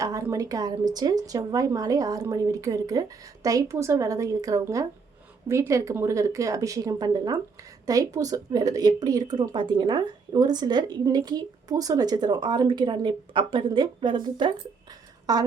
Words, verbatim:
ஆறு மணிக்கு ஆரம்பித்து செவ்வாய் மாலை ஆறு மணி வரைக்கும் இருக்குது. தைப்பூசம் விரதம் இருக்கிறவங்க வீட்டில் இருக்க முருகருக்கு அபிஷேகம் பண்ணலாம். தைப்பூசம் விரதம் எப்படி இருக்கணும் பார்த்தீங்கன்னா, ஒரு சிலர் இன்றைக்கி பூச நட்சத்திரம் ஆரம்பிக்கிற அன்னை அப்போ இருந்தே விரதத்தை